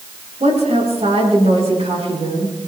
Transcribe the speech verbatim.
What's outside the noisy coffee room?